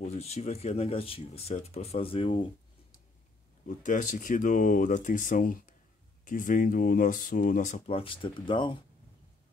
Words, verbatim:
positiva, aqui é negativa, certo? Para fazer o, o teste aqui do, da tensão que vem do nosso nossa placa step down.